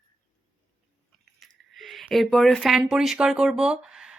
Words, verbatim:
এরপরে ফ্যান পরিষ্কার করব।